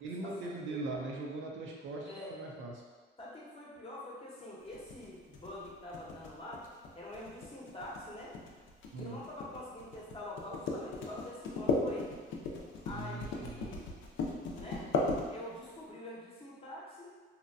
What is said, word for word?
Ele manteve o dele lá, né? Jogou na transporte, é, foi mais fácil. Sabe o que foi pior? Foi que assim, esse bug que tava dando lá era um erro de sintaxe, né? Eu não tava conseguindo testar local justamente para ver esse bug aí. Aí, né? Eu descobri o erro de sintaxe